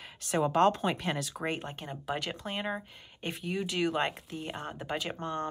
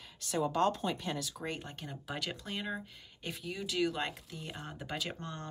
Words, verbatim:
So a ballpoint pen is great, like in a budget planner. If you do like the uh, the Budget Mom